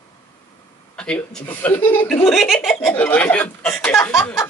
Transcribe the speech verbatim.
Ayo, coba. Duit. Duit, oke.